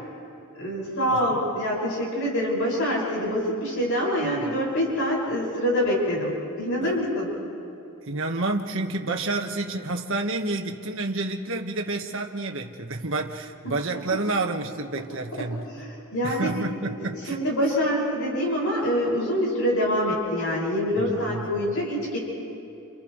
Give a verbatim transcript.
Iıı, sağ ol. Ya, teşekkür ederim. Baş ağrısıydı, basit bir şeydi ama yani dört beş saat, eee, sırada bekledim. İnanır mısın? İnanmam, çünkü baş ağrısı için hastaneye niye gittin? Öncelikle bir de beş saat niye bekledin? Bak, bacakların ağrımıştır beklerken. Yani, şimdi baş ağrısı dediğim ama, eee, uzun bir süre devam etti yani yirmi dört saat boyunca hiç git